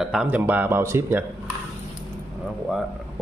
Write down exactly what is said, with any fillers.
tám trăm ba mươi bao ship nha. Đó, quả